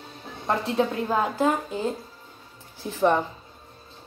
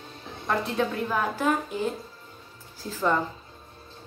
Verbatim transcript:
partita privata e si fa